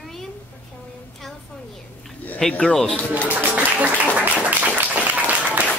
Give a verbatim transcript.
Californian or Californian? Yeah. Hey, girls.